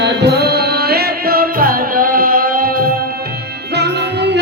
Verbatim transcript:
ধরে তো কাদা